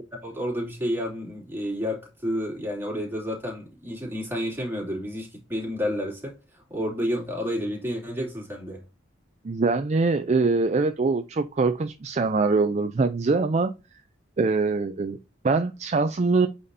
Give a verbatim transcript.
Yahut orada bir şey yan, e, yaktı, yani oraya da zaten insan, insan yaşamıyordur, biz hiç gitmeyelim derlerse orada yan- adayla birlikte yanacaksın sen de. Yani e, evet, o çok korkunç bir senaryo olur bence ama e, ben şansımı